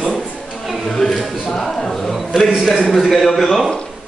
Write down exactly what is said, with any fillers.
Ele disse que a gente vai ligar ele ao pelão?